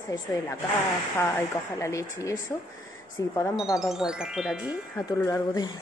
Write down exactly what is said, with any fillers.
Eso de la caja y coger la leche y eso. Si podemos dar dos vueltas por aquí, a todo lo largo de